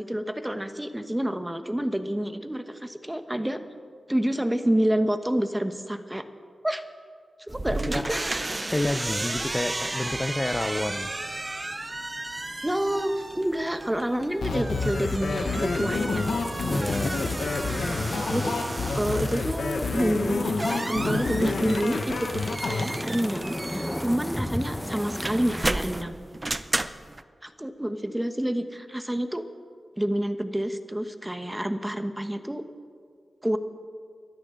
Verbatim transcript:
gitu loh. Tapi kalau nasi, nasinya normal, cuman dagingnya itu mereka kasih kayak ada tujuh sampai sembilan potong besar-besar kayak wah, suka gak gitu? Kayak gini gitu, kayak bentukannya kayak rawon. No, enggak. Kalau rawon kan kecil-kecil dagingnya, ada kuahnya. Jadi kalau itu tuh bumbunya kayak kental gitu, nah bumbunya ikut-ikut kayak rendang. Cuman rasanya sama sekali nggak kayak rendang. Aku nggak bisa jelasin lagi. Rasanya tuh dominan pedas, terus kayak rempah-rempahnya tuh kuat.